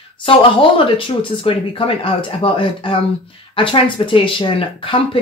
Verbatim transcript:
So a whole lot of truth is going to be coming out about a, um, a transportation company